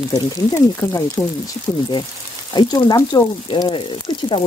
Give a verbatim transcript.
들은 굉장히 건강에 좋은 식품인데, 이쪽은 남쪽 끝이다 보니까